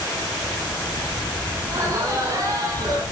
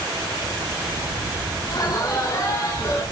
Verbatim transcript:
(no speech)